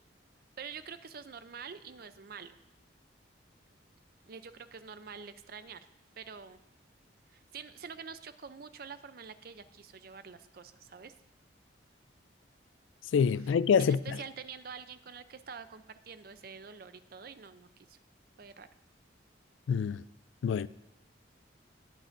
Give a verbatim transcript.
Pero yo creo que eso es normal y no es malo. Yo creo que es normal extrañar, pero sino que nos chocó mucho la forma en la que ella quiso llevar las cosas, ¿sabes? Sí, hay que En aceptar. especial teniendo a alguien con el que estaba compartiendo ese dolor y todo, y no, no quiso. Fue raro. Mm, bueno.